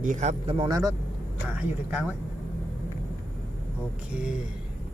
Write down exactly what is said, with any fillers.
ดีครับแล้วมองหน้ารถให้อยู่ตรงกลางไว้โอเค